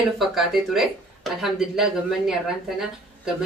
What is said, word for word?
fakkaatee ture alhamdulillah gammanni arrantana